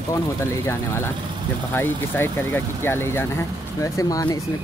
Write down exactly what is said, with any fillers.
कौन होता ले जाने वाला, जब भाई डिसाइड करेगा कि क्या ले जाना है। वैसे माँ ने इसमें